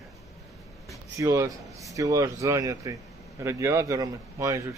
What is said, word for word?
Ціла стелаж зайнятий радіаторами, майже